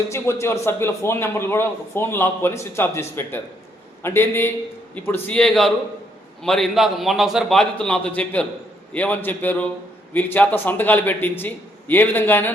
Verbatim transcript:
చర్చకు వచ్చేవారు సభ్యుల ఫోన్ నెంబర్లు కూడా ఫోన్ లాక్కొని స్విచ్ ఆఫ్ చేసి పెట్టారు. అంటే ఏంది, ఇప్పుడు సిఐ గారు మరి ఇందాక మొన్న ఒకసారి బాధితులు నాతో చెప్పారు, ఏమని చెప్పారు, వీళ్ళ చేత సంతకాలు పెట్టించి ఏ విధంగానే